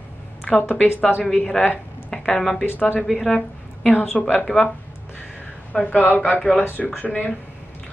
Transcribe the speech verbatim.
kautta pistaasin vihreä. Ehkä enemmän pistaasin vihreä. Ihan superkiva. Vaikka alkaakin olla syksy, niin